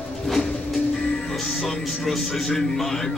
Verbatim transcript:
The songstress is in my